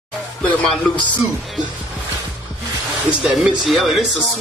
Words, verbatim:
Look at my new suit. It's that Missy Elliott. It's a